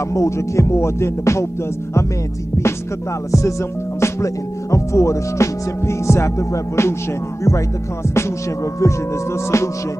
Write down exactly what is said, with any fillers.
Modric care more than the Pope does. I'm anti-beast, Catholicism, I'm splitting. I'm for the streets and peace after revolution. Rewrite the Constitution, revision is the solution.